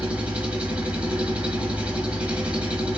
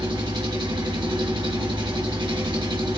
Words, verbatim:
(no speech)